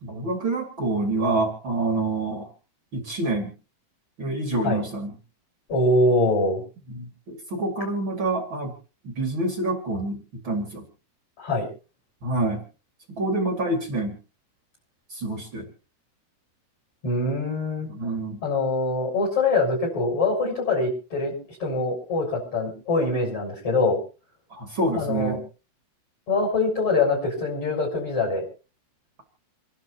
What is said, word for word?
語学学校には、あの、いちねん以上いはい。ましたね。おー。そこからまた、あ、ビジネス学校に行ったんですよ。はい。はい。そこでまたいちねん過ごして。うーん。うん、あのー、オーストラリアだと結構ワーホリとかで行ってる人も多かった、多いイメージなんですけど、あ、そうであすね。のー、ワーホリとかではなくて普通に留学ビザで